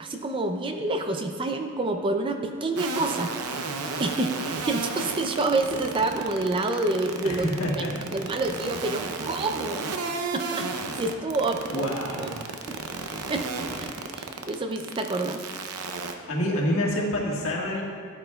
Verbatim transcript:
así como bien lejos y fallan como por una pequeña cosa. Entonces yo a veces estaba como del lado de, de los, del malo tío, pero ¿cómo? Se estuvo a punto. Wow. Eso me hiciste acordar. A mí, a mí me hace empatizar